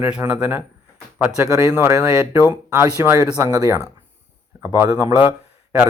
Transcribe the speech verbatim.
സംരക്ഷണത്തിന് പച്ചക്കറി എന്ന് പറയുന്നത് ഏറ്റവും ആവശ്യമായ ഒരു സംഗതിയാണ്. അപ്പോൾ അത് നമ്മൾ